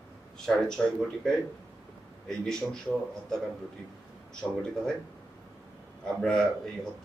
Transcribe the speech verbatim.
সাড়ে ছয় ঘটিকায় এই নৃশংস হত্যাকাণ্ডটি সংঘটিত হয়। আমরা এই